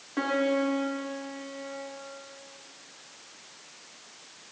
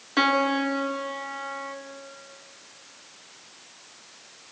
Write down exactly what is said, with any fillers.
(no speech)